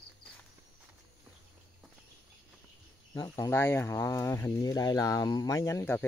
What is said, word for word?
Đó, còn đây họ hình như đây là mấy nhánh cà phê